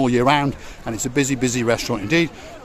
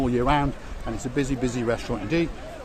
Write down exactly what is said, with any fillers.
all year round, and it's a busy, busy restaurant indeed.